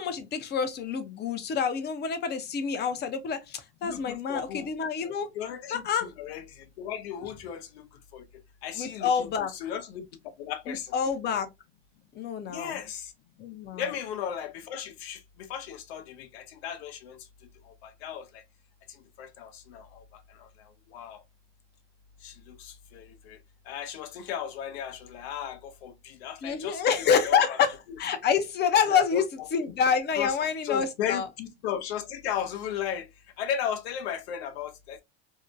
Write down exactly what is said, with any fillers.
much it takes for us to look good so that you know whenever they see me outside they'll be like, that's my Look good man. for Okay, who? this man, you know, You already look uh-uh, good already. So why do you, what you want to look good for again? I see with you all looking good, back. so you want to look good for that With person. all back. No now. Yes. Let me Wow. even know like before she, she before she installed the wig, I think that's when she went to do the all back. That was like I think the first time I was seeing her all back, and I was like, wow, she looks very very. Uh, she was thinking I was whining, and she was like, ah, God forbid. I was like, just give me the all back. I swear that's Like, what we God used to forbid. think, guys. Now She you're was whining she was us very now. pissed off. She was thinking I was even lying. And then I was telling my friend about it. Like,